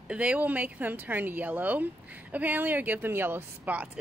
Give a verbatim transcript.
they will make them turn yellow, apparently, or give them yellow spots.